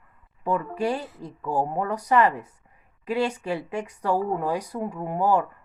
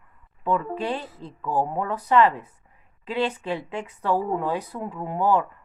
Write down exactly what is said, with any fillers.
¿Por qué y cómo lo sabes? ¿Crees que el texto uno es un rumor